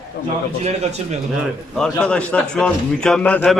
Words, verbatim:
Camiçileri kaçırmayalım. Evet. Arkadaşlar şu an mükemmel temel